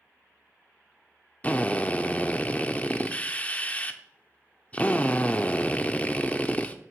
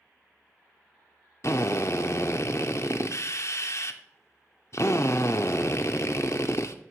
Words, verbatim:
(no speech)